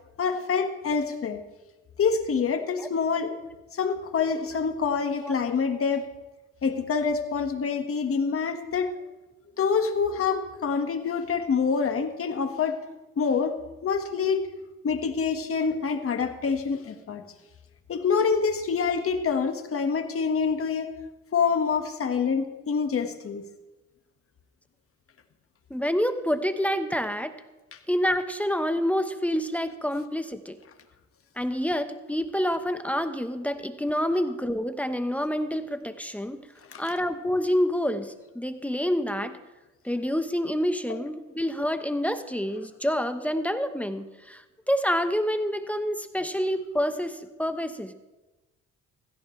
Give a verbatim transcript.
or fed elsewhere. These create that small, some call, some call a climate debt. Ethical responsibility demands that those who have contributed more and can afford more must lead mitigation and adaptation efforts. Ignoring this reality turns climate change into a form of silent injustice. When you put it like that, inaction almost feels like complicity. And yet, people often argue that economic growth and environmental protection are opposing goals. They claim that reducing emission will hurt industries, jobs, and development. This argument becomes especially persis- pervasive